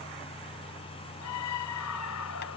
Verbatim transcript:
(no speech)